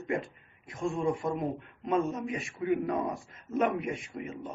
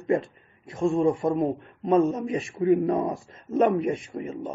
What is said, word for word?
पे कि हुजूर फरमो मन लम यशकुरिन नास लम यशकुरिल्लाह।